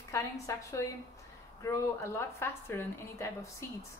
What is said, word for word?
Cutting actually grow a lot faster than any type of seeds.